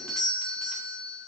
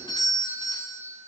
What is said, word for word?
(no speech)